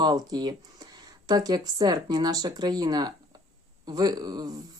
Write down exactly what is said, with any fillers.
Балтії. Так як в серпні наша країна